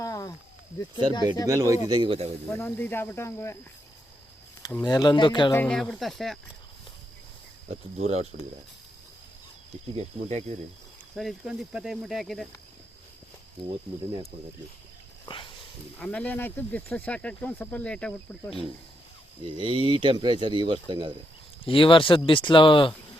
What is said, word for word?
Sir bed ಮೇಲೆ ಹೋಯ್ತಿದ್ದಂಗೆ ಗೊತ್ತಾಗೋದು ಒಂದೊಂದು ಇದಾಗ್ಬಿಟ್ಟು ಹಂಗೆ ಮೇಲೊಂದು ಕೆಳಗೆ ಆಗ್ಬಿಡ್ತು ಅಷ್ಟೇ. ಹತ್ತು ದೂರ ಆಡಿಸ್ಬಿಟ್ಟಿದ್ರೆ ಇಷ್ಟಿಗೆ ಎಷ್ಟು ಮೂಟೆ ಹಾಕಿದ್ರಿ ಸರ್? ಇದಕ್ಕೊಂದು ಇಪ್ಪತ್ತೈದು ಮೂಟೆ ಹಾಕಿದೆ. ಮೂವತ್ತು ಮೂಟೆನೇ ಹಾಕ್ಬಿಡ್ಬೇಕು. ಆಮೇಲೆ ಏನಾಯ್ತು, ಬಿಸಿಲು ಸಾಕಕ್ಕೆ ಒಂದು ಸ್ವಲ್ಪ ಲೇಟಾಗಿ ಬಿಟ್ಬಿಡ್ತು. ಈ ಟೆಂಪ್ರೇಚರ್ ಈ ವರ್ಷದಂಗಾದ್ರೆ ಈ ವರ್ಷದ ಬಿಸಿಲು